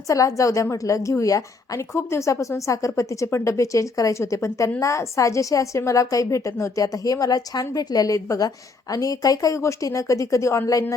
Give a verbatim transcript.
चला जाऊ द्या म्हटलं घेऊया. आणि खूप दिवसापासून साखरपत्तीचे पण डबे चेंज करायचे होते, पण त्यांना साजेसे असे मला काही भेटत नव्हते. आता हे मला छान भेटलेले आहेत बघा. आणि काही काही गोष्टी ना कधी कधी ऑनलाईन